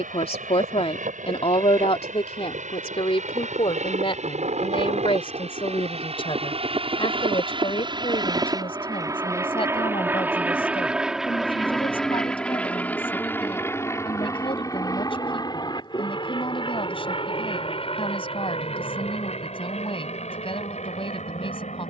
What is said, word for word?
Horse forthright, and all rode out to the camp, which Gharib came forth and met them, and they embraced and saluted each other. After which Gharib carried them to his tents, and they sat down on beds of estate. And the fugitives gathered together in the city gate, and they killed of them much people, and they could not avail to shut the gate. On his guard, and descending with its own weight, together with the weight of the mace upon